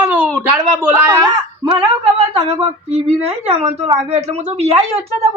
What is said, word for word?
ઉઠાડવા બોલાયા મને ખબર તમે કોઈ ટીવી નહીં જમન તો લાગે એટલે હું તો બિહાઈ એટલે